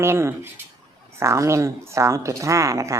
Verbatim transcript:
มิลสองมิล สองจุดห้า นะครับ